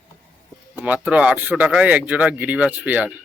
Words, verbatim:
মাত্র আটশো টাকায় এক জোড়া গিরিবাজ পেয়ার।